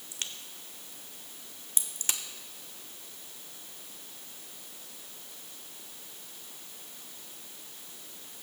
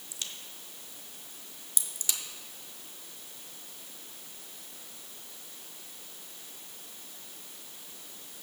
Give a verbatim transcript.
(no speech)